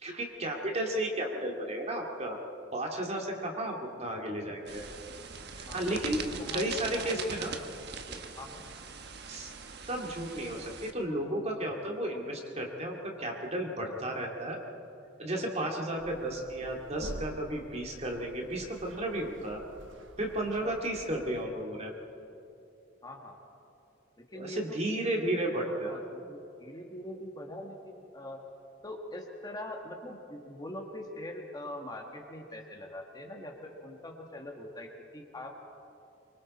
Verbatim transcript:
क्योंकि कैपिटल से ही कैपिटल बनेगा ना आपका, पाँच हज़ार से कहाँ आप उतना आगे ले जाएँगे? हाँ, लेकिन कई सारे केस में ना सब झूठ नहीं हो सकती, तो लोगों का क्या होता है वो इन्वेस्ट करते हैं, उनका कैपिटल बढ़ता रहता है। जैसे पाँच हज़ार का दस किया, दस का कभी बीस कर देंगे, बीस का पंद्रह भी होता है, फिर पंद्रह का तीस कर दिया उन लोगों ने। हाँ, हाँ। लेकिन ऐसे धीरे-धीरे बढ़ता है। धीरे-धीरे भी बढ़ा लेकिन अ, तो इस तरह मतलब वो लोग भी शेयर अ, मार्केट में ही पैसे लगाते हैं ना या फिर उनका कुछ अलग होता है? क्योंकि आप